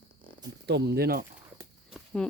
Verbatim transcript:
ต้มด้วยเนาะ